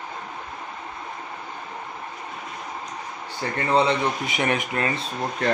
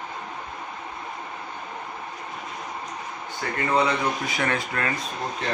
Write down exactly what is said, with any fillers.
second वाला जो question है स्टूडेंट्स वो क्या